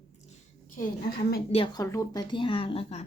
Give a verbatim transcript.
โอเคนะคะเดี๋ยวเขาหลุดไปที่ห้าแล้วกัน